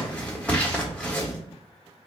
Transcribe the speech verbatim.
(no speech)